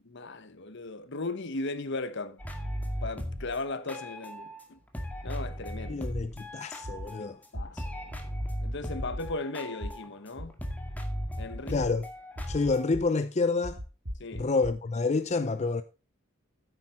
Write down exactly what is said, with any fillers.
Mal, boludo. Rooney y Dennis Bergkamp. Para clavarlas todas en el ángulo. No, es tremendo. Un equipazo, boludo. Entonces Mbappé por el medio, dijimos, ¿no? Henry. Claro. Yo digo Henry por la izquierda, sí. Robben por la derecha, Mbappé por la...